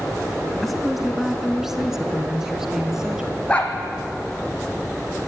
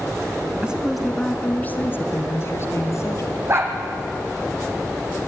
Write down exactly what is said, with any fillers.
I suppose they buy from your sales if they're interested in the subject.